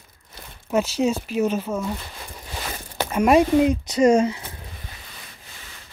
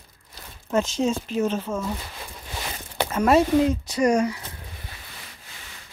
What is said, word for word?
but she is beautiful. I might need to